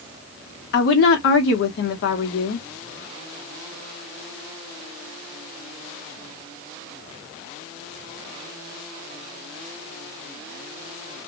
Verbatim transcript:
I would not argue with him if I were you.